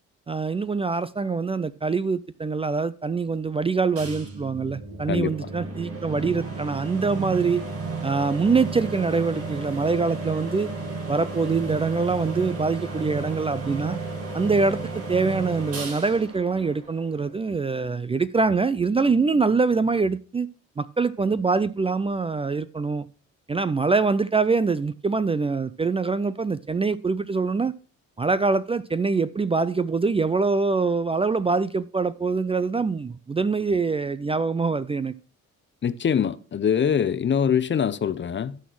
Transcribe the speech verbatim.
அ இன்னும் கொஞ்சம் அரசாங்கம் வந்து அந்த கழிவு திட்டங்கள், அதாவது தண்ணி வந்து வடிகால் வாரியம்ன்னு சொல்லுவாங்கல்ல. தண்ணி கண்டிப்பா. வந்துச்சுன்னா சீக்கிரம் வடியறதுக்கான அந்த மாதிரி அ முன்னெச்சரிக்கை நடவடிக்கைகள மழை காலத்தில வந்து வரப்போது, இந்த இடங்கள்லாம் வந்து பாதிக்கக்கூடிய இடங்கள் அப்டின்னா, அந்த இடத்துக்கு தேவையான அந்த நடவடிக்கைகள்லாம் எடுக்கணுங்கிறது எடுக்குறாங்க. இருந்தாலும் இன்னும் நல்ல விதமா எடுத்து மக்களுக்கு வந்து பாதிப்பு இல்லாம இருக்கணும். ஏன்னா மழை வந்துட்டாவே அந்த முக்கியமா இந்த பெருநகரங்கிறப்ப இந்த சென்னைய குறிப்பிட்டு சொல்லணும்னா, மழை காலத்தில சென்னை எப்படி பாதிக்க போது, எவ்வளோ அளவுல பாதிக்கப்பட போகுதுங்கிறது தான் முதன்மை ஞாபகமா வருது எனக்கு. நிச்சயமா. அது இன்னொரு விஷயம் நான் சொல்றேன்.